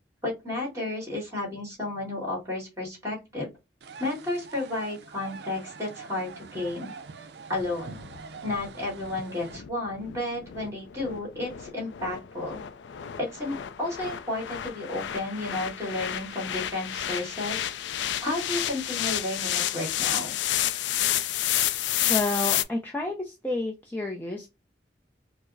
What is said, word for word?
What matters is having someone who offers perspective. Mentors provide context that's hard to gain alone. Not everyone gets one, but when they do, it's impactful. It's im- also important to be open, you know, to learning from different sources. How do you continue learning at work now? Well, I try to stay curious